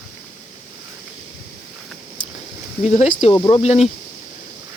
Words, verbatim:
Від гостів оброблені.